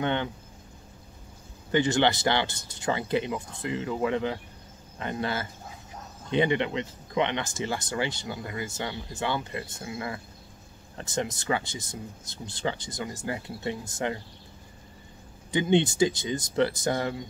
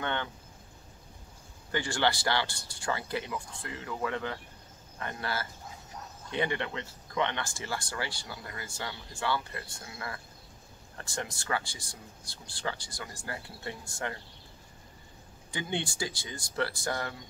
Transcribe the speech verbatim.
Um, they just lashed out to try and get him off the food or whatever, and uh, he ended up with quite a nasty laceration under his um, his armpits, and uh, had some scratches, some some scratches on his neck and things. So didn't need stitches, but um,